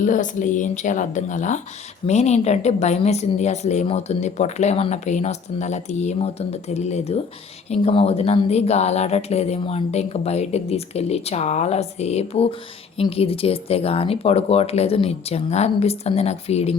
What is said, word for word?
అసలు ఏం చేయాలో అర్థం కాల. మెయిన్ ఏంటంటే భయం వేసింది. అసలు ఏమవుతుంది, పొట్టలో ఏమన్నా పెయిన్ వస్తుందా లేకపోతే ఏమవుతుందో తెలియలేదు. ఇంకా మా వదినంది గాలాడట్లేదేమో అంటే ఇంకా బయటకు తీసుకెళ్ళి చాలాసేపు ఇంక ఇది చేస్తే కానీ పడుకోవట్లేదు. నిజంగా అనిపిస్తుంది నాకు ఫీడింగ్